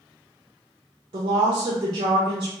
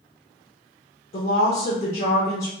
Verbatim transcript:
The loss of the Joggins